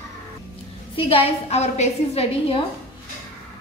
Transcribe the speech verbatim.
See guys, our paste is ready here.